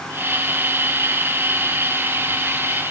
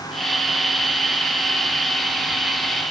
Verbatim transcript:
(no speech)